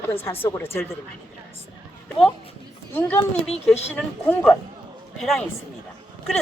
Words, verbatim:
좁은 산속으로 절들이 많이 들어갔어요. 그리고 임금님이 계시는 궁궐, 회랑이 있습니다.